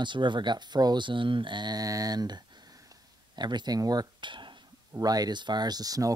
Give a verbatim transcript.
Once the river got frozen and everything worked right as far as the snow